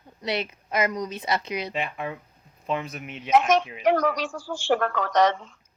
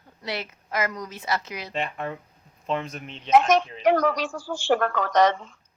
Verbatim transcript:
like, are movies accurate? That are forms of media I accurate? I think in movies it's just sugar-coated.